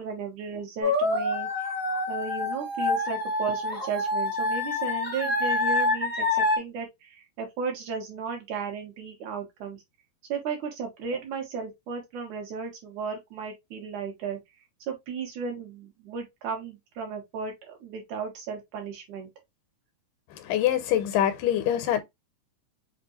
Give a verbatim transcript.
when every result may uh, you know feels like a personal judgment. So maybe surrender there here means accepting that efforts does not guarantee outcomes. So if I could separate my self-worth from results, work might feel lighter. So peace will would come from effort without self-punishment. Uh, yes, exactly. Uh,